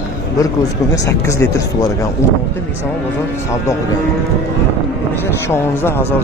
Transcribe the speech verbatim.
Bir ko'zkunga sakkiz litr suv ekan. o'n olti ming so'm bozor savdo qilgan. Demak, o'n hazzar